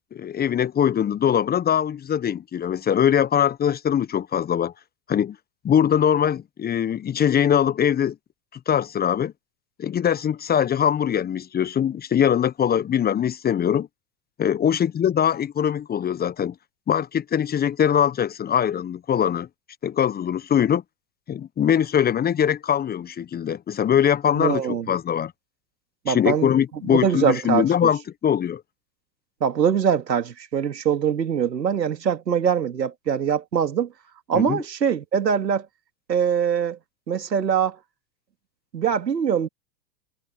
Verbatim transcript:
e, evine koyduğunda dolabına daha ucuza denk geliyor. Mesela öyle yapan arkadaşlarım da çok fazla var. Hani burada normal e, içeceğini alıp evde tutarsın abi. E, gidersin sadece hamburger mi istiyorsun? İşte yanında kola bilmem ne istemiyorum. E, o şekilde daha ekonomik oluyor zaten. Marketten içeceklerini alacaksın. Ayranını, kolanı, işte gazozunu, suyunu. E, menü söylemene gerek kalmıyor bu şekilde. Mesela böyle yapanlar da çok Hmm. fazla var. Bak İşin ben ekonomik bu, bu da boyutunu güzel bir düşündüğünde tercihmiş. mantıklı oluyor. Bak bu da güzel bir tercihmiş. Böyle bir şey olduğunu bilmiyordum ben. Yani hiç aklıma gelmedi. Yap, yani yapmazdım. Hı Ama hı. şey ne derler? Ee, mesela ya bilmiyorum.